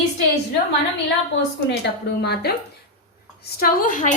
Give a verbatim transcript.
ఈ స్టేజ్ లో మనం ఇలా పోసుకునేటప్పుడు మాత్రం స్టవ్ హై